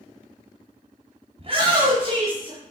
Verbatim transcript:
No, jeez!